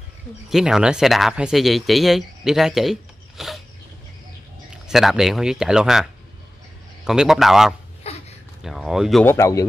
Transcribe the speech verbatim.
Chiếc nào nữa, xe đạp hay xe gì? Chỉ đi, đi ra chỉ. Xe đạp điện không chứ chạy luôn ha. Con biết bóp đầu không? Rồi, vô bóp đầu dữ